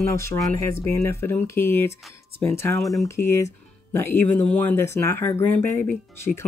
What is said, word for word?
I know Sharonda has been there for them kids, spend time with them kids. Now, even the one that's not her grandbaby, she comes